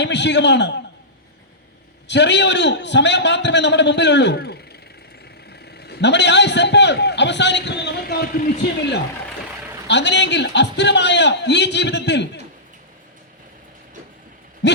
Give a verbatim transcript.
നൈമിഷികമാണ്. ചെറിയൊരു സമയം മാത്രമേ നമ്മുടെ മുമ്പിലുള്ളൂ. നമ്മുടെ ആയുസ് എപ്പോൾ അവസാനിക്കുമെന്ന് നമുക്കാർക്കും നിശ്ചയമില്ല. അങ്ങനെയെങ്കിൽ അസ്ഥിരമായ ഈ ജീവിതത്തിൽ